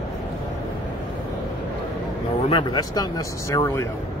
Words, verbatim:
Now remember, that's not necessarily a